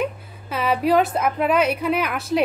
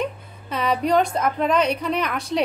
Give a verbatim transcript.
viewers আপনারা এখানে আসলে